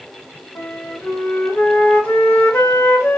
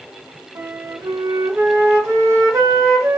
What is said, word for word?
(no speech)